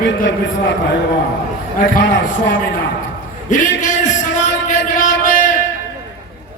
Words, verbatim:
दूसरा पहलवान अखाड़ा स्वामीनाथ। इन्हीं के सवाल के जवाब में